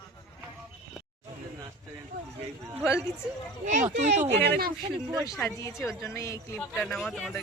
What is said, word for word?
বল কিছু। তুই তো এখানে খুব সুন্দর সাজিয়েছে, ওর জন্য এই ক্লিপটা নেওয়া তোমাদের